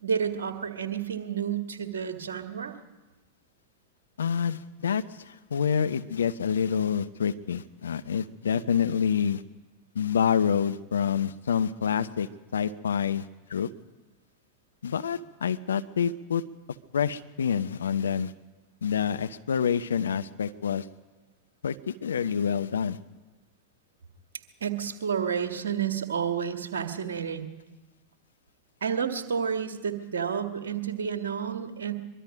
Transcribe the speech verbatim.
Did it offer anything new to the genre? Uh, that's where it gets a little tricky. Uh, it definitely borrowed from some classic sci-fi trope, but I thought they put a fresh spin on them. The exploration aspect was particularly well done. Exploration is always fascinating. I love stories that delve into the unknown and